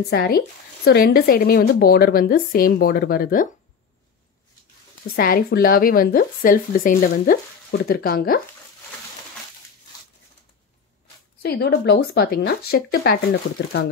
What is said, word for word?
saree. So ரெண்டு சைடுமே வந்து border வந்து same border வருது. So saree ஃபுல்லாவே வந்து self designல வந்து கொடுத்திருக்காங்க. So இதோட blouse பாத்தீங்கன்னா checked patternல கொடுத்திருக்காங்க.